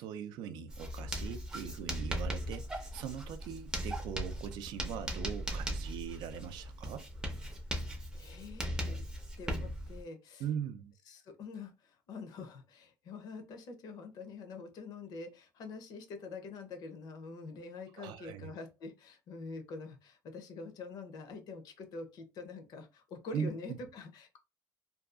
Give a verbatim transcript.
そういうふうにおかしいっていうふうに言われて、その時でこうご自身はどう感じられましたか？えーって思って、うん。そんな、あの、いや私たちは本当にあのお茶飲んで話してただけなんだけどな、うん、恋愛関係かはい。って、うん、この私がお茶を飲んだ相手も聞くときっとなんか怒るようんうん。ねとか